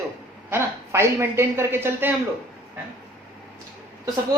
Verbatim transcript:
है ना, file maintain करके चलते हैं हम लोग, है ना। तो सपोज